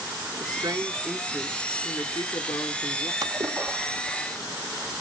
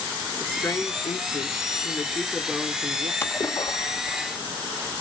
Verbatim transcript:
A strange increase in the Duke of Wellington's life.